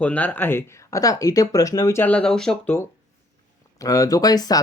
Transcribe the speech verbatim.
होणार आहे. आता इथे प्रश्न विचारला जाऊ शकतो, जो काही सात